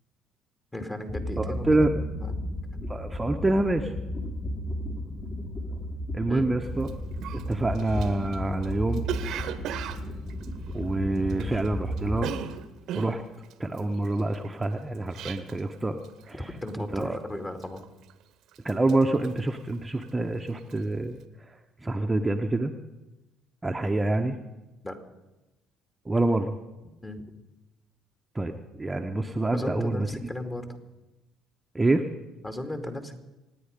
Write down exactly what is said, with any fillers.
شايف يعني بجد فقلت يقتلهم. لها ف- فقلت لها ماشي. المهم يا مم. اسطى، اتفقنا على يوم، وفعلا رحت لها. رحت، كان أول مرة بقى أشوفها يعني حرفيا كان يا اسطى. انت كنت أنت متوتر قوي بقى طبعا. كان أول مرة شو أنت شفت أنت شفت شفت صاحبتك دي قبل كده على الحقيقة يعني؟ لا. ولا مرة؟ مم. طيب يعني بص بقى، أنت اظن أول ما نفس تيجي. الكلام برضه. إيه؟ اظن انت نفس